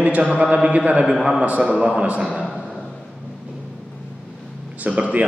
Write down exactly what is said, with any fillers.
Dicontohkan Nabi kita Nabi Muhammad sallallahu alaihi wasallam seperti yang